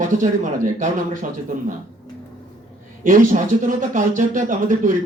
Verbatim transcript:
পথচারী মারা যায়, কারণ আমরা সচেতন না। এই সচেতনতা কালচারটা আমাদের তৈরি